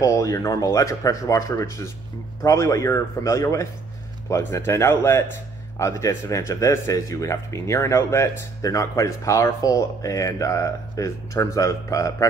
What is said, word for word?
pull your normal electric pressure washer, which is probably what you're familiar with, plugs into an outlet. Uh, the disadvantage of this is you would have to be near an outlet. They're not quite as powerful, and uh, in terms of uh, pressure